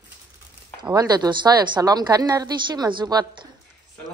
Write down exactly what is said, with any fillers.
اول د دوستای یک سلام کن نردیشی مزوبت